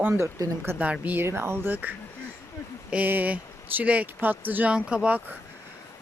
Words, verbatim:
on dört dönüm kadar bir yerimi aldık. Ee, çilek, patlıcan, kabak,